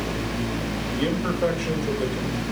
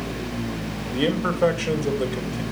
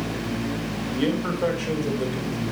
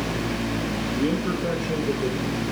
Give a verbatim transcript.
The imperfections of the